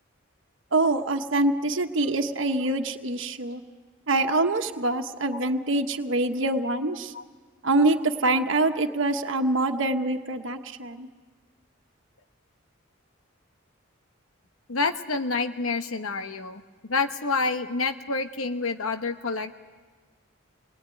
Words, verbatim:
Oh, authenticity is a huge issue. I almost bought a vintage radio once, only to find out it was a modern reproduction. That's the nightmare scenario. That's why networking with other collect-